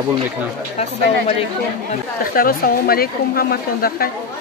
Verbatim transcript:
قبول میکنم. السلام علیکم. دخترها سلام علیکم، همتون بخیر.